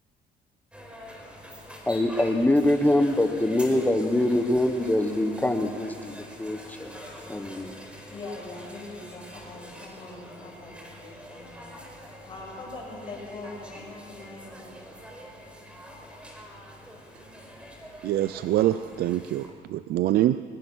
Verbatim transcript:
I, I muted him, but the minute I muted him, then we kind of missed the switch. And yes, well, thank you. Good morning.